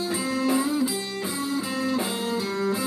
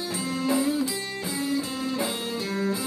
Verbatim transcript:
(no speech)